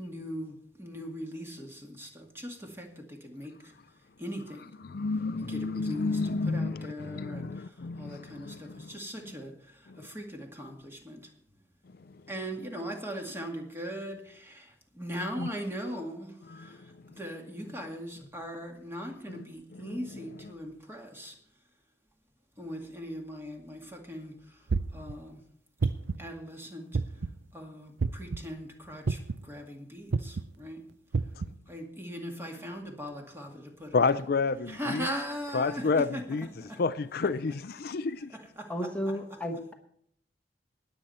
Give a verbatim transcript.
new new releases and stuff. Just the fact that they could make anything and get it released and put out there and all that kind of stuff is just such a, a freaking accomplishment. And, you know, I thought it sounded good. Now I know that you guys are not going to be easy to impress with any of my, my fucking uh, adolescent uh, pretend crotch-grabbing beats, right? I, even if I found a balaclava to put crotch on. Grabbing beats, crotch grabbing beats is fucking crazy. Also, I